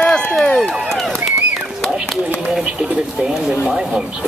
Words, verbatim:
Last year he managed to get it banned in my home state.